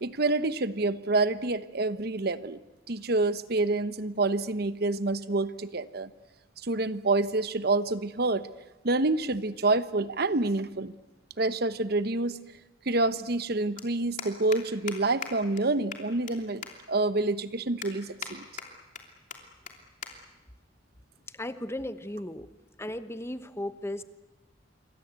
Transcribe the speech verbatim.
Equality should be a priority at every level. Teachers, parents, and policymakers must work together. Student voices should also be heard. Learning should be joyful and meaningful. Pressure should reduce, curiosity should increase. The goal should be lifelong learning. Only then will, uh, will education truly succeed. I couldn't agree more. And I believe hope is